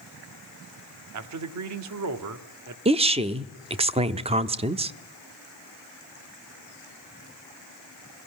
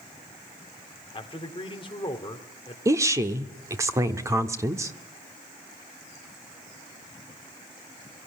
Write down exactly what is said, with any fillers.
After the greetings were over... Is she? Exclaimed Constance.